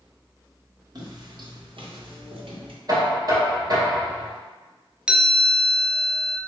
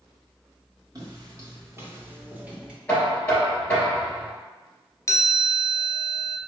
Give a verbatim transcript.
(no speech)